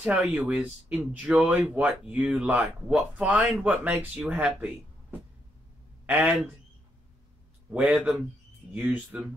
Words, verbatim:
tell you is enjoy what you like. What find what makes you happy and wear them, use them,